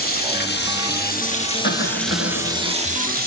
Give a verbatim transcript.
(no speech)